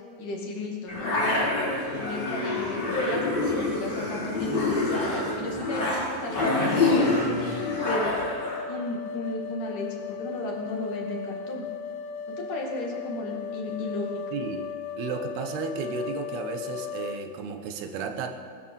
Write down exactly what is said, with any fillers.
y decir, listo, no, yo una leche, ¿por qué no lo, no lo vende en cartón? ¿No te parece eso como ilógico? Sí, lo que pasa es que yo digo que a veces eh, como que se trata